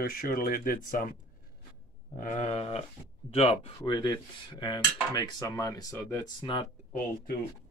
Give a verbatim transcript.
You surely did some uh, job with it and make some money, so that's not all too